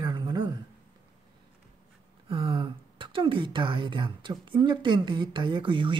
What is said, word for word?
라는 것은 어, 특정 데이터에 대한, 즉 입력된 데이터의 그 유형